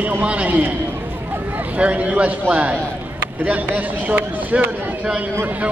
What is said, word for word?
Daniel Monahan, carrying the U S flag. Cadet Master Sergeant Sheridan, carrying the North Carolina